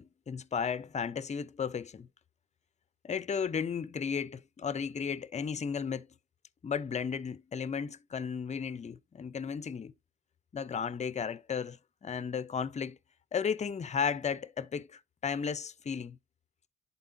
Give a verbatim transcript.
inspired fantasy with perfection. It uh, didn't create or recreate any single myth, but blended elements conveniently and convincingly. The grande character and the conflict, everything had that epic, timeless feeling.